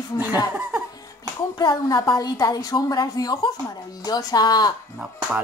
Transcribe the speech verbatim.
difuminar. Me he comprado una palita de sombras de ojos maravillosa. Una palita.